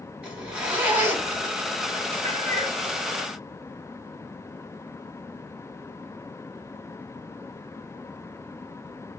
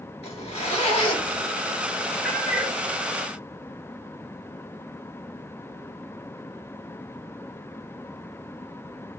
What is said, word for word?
(no speech)